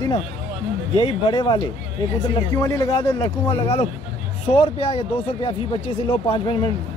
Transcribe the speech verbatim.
ना यही बड़े वाले एक उधर लड़कियों वाली लगा दो, लड़कों वाला लगा लो। सौ रुपया या दो सौ रुपया फी बच्चे से लो, पाँच पाँच मिनट